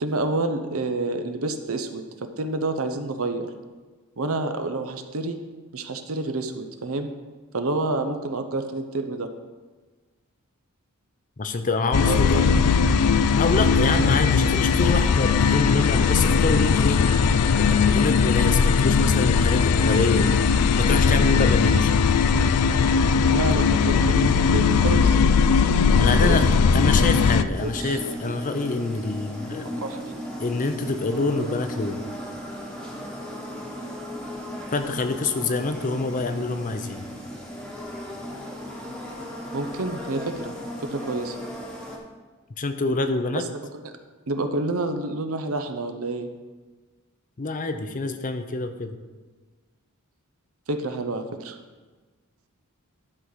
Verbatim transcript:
الترم الأول آه، لبست أسود، فالترم دوت عايزين نغير، وأنا لو هشتري مش هشتري غير أسود، فاهم؟ فاللي هو ممكن أجر تاني الترم ده. عشان تبقى معاهم اسود برضه. او لا يا عم عادي، اشتري اشتري واحده تكون لونها، بس اختار لون ايه، لون ابن ناس، ما تجيبوش مثلا الحاجات القويه، ما تروحش تعمل ده بلاش. لا لا، الترم كويس. انا انا انا شايف حاجه، انا شايف انا رايي ان ال... أربعة حديد. ان انت تبقى لون والبنات لون، فانت خليك اسود زي ما انت، وهما بقى يعملوا اللي هم عايزينه. ممكن، هي فكرة فكرة كويسة. مش انتوا ولاد بس وبنات. نبقى نبقى كلنا لون واحد أحلى ولا إيه؟ لا عادي، في ناس بتعمل كده وكده. فكرة حلوة على فكرة.